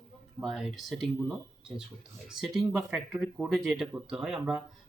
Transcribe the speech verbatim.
বা এর সেটিংগুলো চেঞ্জ করতে হয়। সেটিং বা ফ্যাক্টরি কোডে যেটা করতে হয়, আমরা